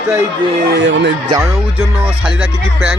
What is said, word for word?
মানে জামাইবাবুর জন্য শালিরা কি কি প্র্যাঙ্ক